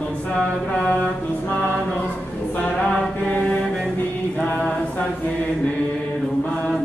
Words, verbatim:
Consagra tus manos para que bendigas al género humano.